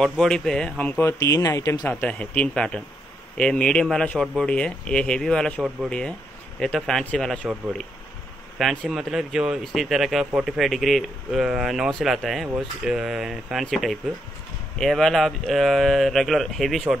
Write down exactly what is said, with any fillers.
Short body पे हमको तीन आइटम्स आता है, तीन पैटर्न। ये मीडियम वाला शॉर्ट बॉडी है, ये हेवी वाला शॉर्ट बॉडी है, ये तो फैंसी वाला शॉर्ट बॉडी। फैंसी मतलब जो इसी तरह का पैंतालीस डिग्री नोजल आता है वो फैंसी टाइप। ये वाला आप रेगुलर हेवी शॉर्ट